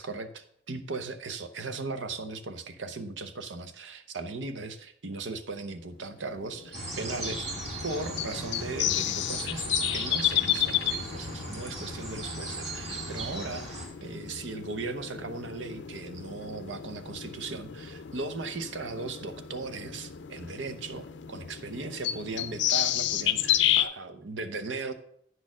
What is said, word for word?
Correcto. Y pues eso, esas son las razones por las que casi muchas personas salen libres y no se les pueden imputar cargos penales por razón de debido proceso, que no se hizo el debido proceso, no es cuestión de los jueces. Pero ahora, eh, si el gobierno sacaba una ley que no va con la Constitución, los magistrados, doctores en derecho, con experiencia, podían vetarla, podían ah, ah, detener